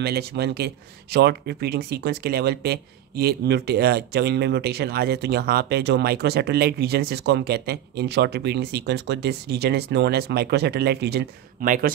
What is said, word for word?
M L H one के short repeating sequence के level पे ये म्यूटे जब इनमें म्यूटेशन आ जाए तो यहाँ पे जो माइक्रोसेटेलाइट रीजन इसको हम कहते हैं इन शॉर्ट रिपीटिंग सीक्वेंस को, this region is known as microsatellite reason. Micro